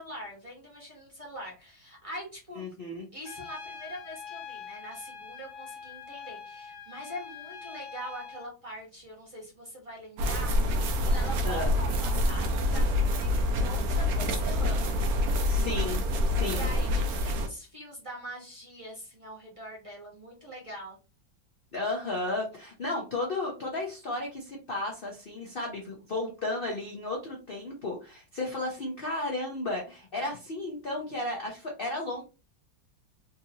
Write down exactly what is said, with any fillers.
celular, vendo mexendo no celular. Aí, tipo, Uhum. isso na primeira vez que eu vi, né, na segunda eu consegui entender. Mas é muito legal aquela parte, eu não sei se você vai lembrar, quando ela volta Hã. ao passado pra viver com outra pessoa. Sim, E sim. aí, tipo, tem os fios da magia, assim, ao redor dela, muito legal. Aham. Não, todo, toda a história que se passa, assim, sabe, voltando ali em outro tempo, você fala assim, caramba, era assim então que era, acho que foi, era Londres.